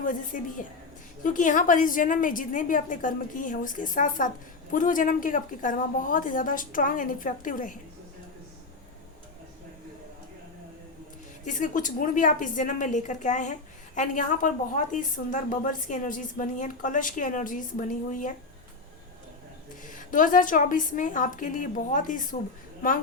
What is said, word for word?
वजह से भी है, क्योंकि यहाँ पर इस जन्म में जितने भी आपने कर्म किए हैं उसके साथ साथ पूर्व जन्म के आपके कर्म बहुत ही ज़्यादा स्ट्रांग एंड इफेक्टिव रहे, जिसके कुछ गुण भी आप इस जन्म में लेकर के आए हैं। एंड यहाँ पर बहुत ही सुंदर बबल्स की एनर्जीज बनी है, कलश की एनर्जीज बनी हुई है। दो हज़ार चौबीस में आपके लिए बहुत ही शुभ